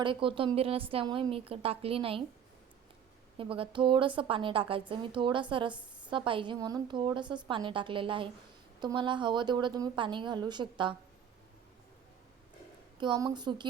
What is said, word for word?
कडे कोथिंबीर नसल्यामुळे मी टाकली नाही। हे बघा थोडंसं पाणी टाकायचं, मी थोडासा रस्सा पाहिजे म्हणून थोडंसंच पाणी टाकलेलं आहे। तुम्हाला हवं तेवढं तुम्ही पाणी घालू शकता किंवा मग सुकी